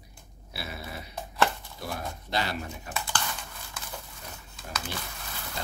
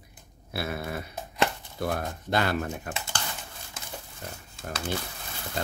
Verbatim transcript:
ตัวด้ามมันนะครับตรงนี้